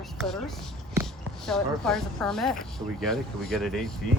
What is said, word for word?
First, so it requires a permit. Can we get it? Can we get it eight feet?